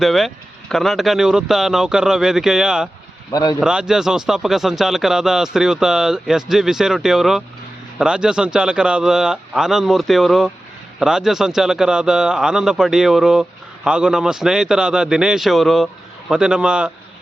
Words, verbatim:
ಇದ್ದೇವೆ. ಕರ್ನಾಟಕ ನಿವೃತ್ತ ನೌಕರರ ವೇದಿಕೆಯ ರಾಜ್ಯ ಸಂಸ್ಥಾಪಕ ಸಂಚಾಲಕರಾದ ಶ್ರೀಯುತ ಎಸ್ ಜಿ ವಿಸೇರೊಟ್ಟಿಯವರು, ರಾಜ್ಯ ಸಂಚಾಲಕರಾದ ಆನಂದ್ ಮೂರ್ತಿಯವರು, ರಾಜ್ಯ ಸಂಚಾಲಕರಾದ ಆನಂದ ಪಡಿಯವರು ಹಾಗೂ ನಮ್ಮ ಸ್ನೇಹಿತರಾದ ದಿನೇಶ್ ಅವರು ಮತ್ತು ನಮ್ಮ